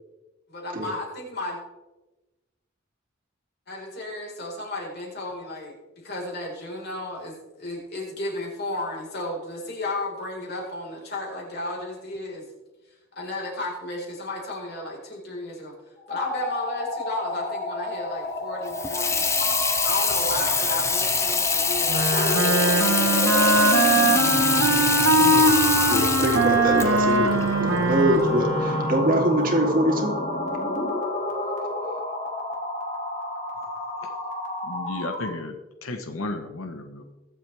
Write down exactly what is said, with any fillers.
But I, my, I think my Sagittarius, so somebody been told me like because of that Juno is it, it's giving foreign. So to see y'all bring it up on the chart like y'all just did is another confirmation. Somebody told me that like two, three years ago. But I bet my last two dollars. I think when I had like forty, forty I don't know why, but I think about that last year. Knows what? Don't Rahu mature at forty-two? Yeah, I think it Kate's a one of them.